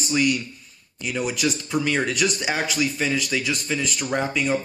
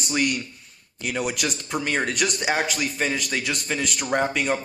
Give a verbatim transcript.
you know, it just premiered. It just actually finished. They just finished wrapping up